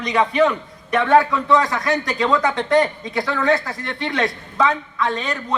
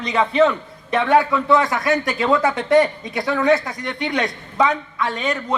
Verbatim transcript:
obligación de hablar con toda esa gente que vota P P y que son honestas y decirles, van a leer